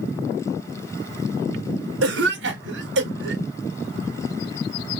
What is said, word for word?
(no speech)